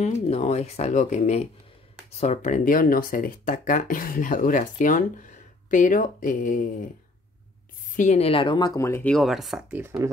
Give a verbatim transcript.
No es algo que me sorprendió, no se destaca en la duración, pero eh, sí en el aroma, como les digo, versátil. Son